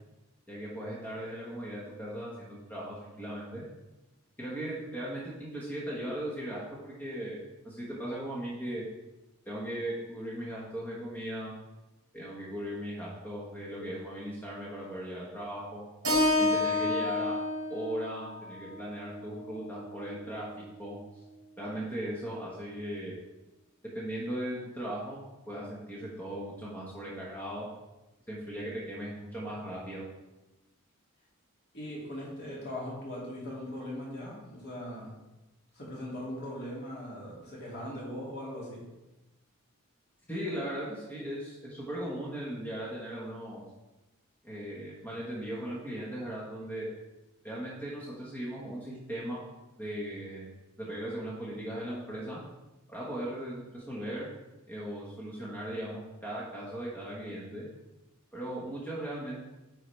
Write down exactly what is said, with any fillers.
ya que puedes estar desde la comodidad de tu casa haciendo tu trabajo tranquilamente. Creo que realmente inclusive te ayuda a reducir gastos porque no sé si te pasa como a mí que tengo que cubrir mis gastos de comida, tengo que cubrir mis gastos de lo que es movilizarme para poder llegar al trabajo, el tener que llegar a hora, tener que planear tus rutas por el tráfico. Realmente eso hace que, dependiendo de tu trabajo, pueda sentirse todo mucho más sobrecargado. Eso influye a que te quemes mucho más rápido. ¿Y con este trabajo actual tuviste algún problema ya? O sea, ¿se presentó algún problema? ¿Se quejaron de vos o algo así? Sí, la verdad que sí, es es súper común el llegar a tener algunos eh, malentendidos con los clientes, ¿verdad? Donde realmente nosotros seguimos un sistema de, de reglas según las políticas de la empresa para poder re- resolver eh, o solucionar, digamos, cada caso de cada cliente. Pero muchos realmente